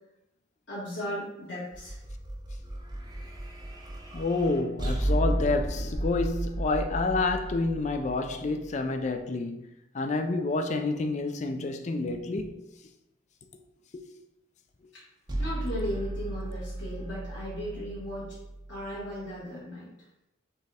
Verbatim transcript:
Oh, Absol Depths. Go is I I'll add to in my watch list immediately. And have you watched anything else interesting lately? Not really anything on that scale, but I did rewatch Arrival the other night.